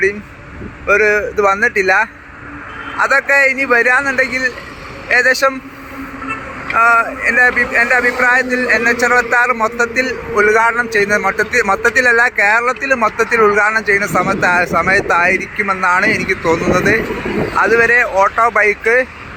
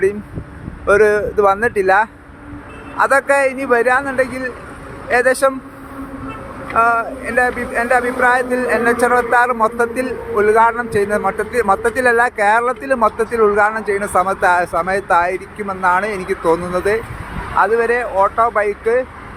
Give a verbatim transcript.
ഒരു ഇത് വന്നിട്ടില്ല. അതൊക്കെ ഇനി വരാമെന്നുണ്ടെങ്കിൽ ഏകദേശം എൻ്റെ എൻ്റെ അഭിപ്രായത്തിൽ എൻ എച്ച് അറുപത്താറ് മൊത്തത്തിൽ ഉദ്ഘാടനം ചെയ്യുന്ന മൊത്തത്തിൽ മൊത്തത്തിലല്ല കേരളത്തിൽ മൊത്തത്തിൽ ഉദ്ഘാടനം ചെയ്യുന്ന സമയത്ത് സമയത്തായിരിക്കുമെന്നാണ് എനിക്ക് തോന്നുന്നത്. അതുവരെ ഓട്ടോ ബൈക്ക്